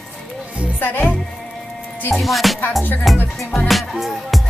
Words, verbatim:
Is that it? Did you want the powdered sugar and whipped cream on that? Yeah.